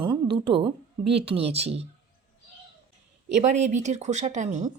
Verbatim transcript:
দুটো বিট নিয়েছি। এবার এই বিটের খোসাটা আমি